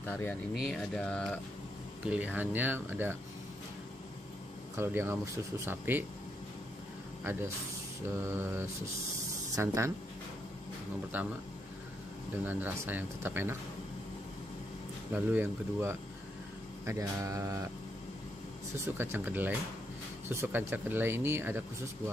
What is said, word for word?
tarian ini ada pilihannya, ada kalau dia nggak mau susu sapi ada uh, santan yang pertama dengan rasa yang tetap enak. Lalu yang kedua ada susu kacang kedelai. Susu kacang kedelai ini ada khusus buat